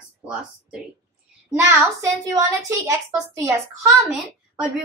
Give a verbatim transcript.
x plus three. Now, since we want to take x plus three as common, what we